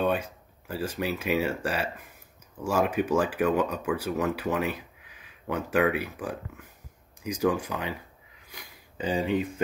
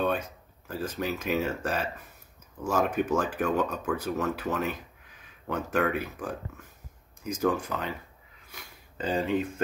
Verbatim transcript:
So I, I just maintain it at that. A lot of people like to go upwards of one twenty, one thirty, but he's doing fine. And he